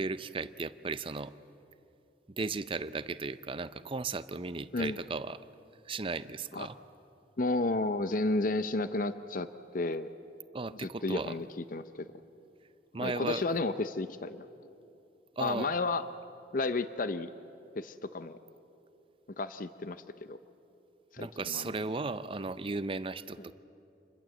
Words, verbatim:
える機会ってやっぱりそのデジタルだけというか、なんかコンサート見に行ったりとかはしないんですか？うん、もう全然しなくなっちゃって、あってことはずっとイヤホンで聞いてますけど、前は今年はでもフェス行きたいな。ああ前はライブ行ったりフェスとかも昔行ってましたけど、なんかそれはあの有名な人と